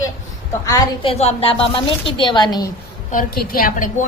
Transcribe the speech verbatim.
તો આ રીતે જો આમ ડાબામાં મેકી દેવાની સરખીથી આપણે